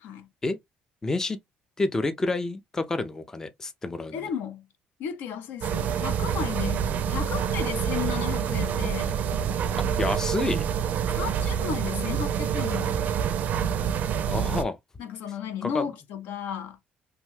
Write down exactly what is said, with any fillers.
はい。え、名刺ってどれくらいかかるの？お金、吸ってもらうえ、のに。でも、言うて安いですよ。ひゃくまいで、ひゃくまいでせんななひゃくえんで、あ、安い。さんじゅうまいでせんはっぴゃくえんとか。ああ、なんかその何、かかっ、納期とか、